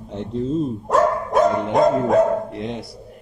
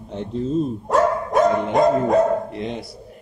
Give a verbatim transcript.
I do. I love you. Yes.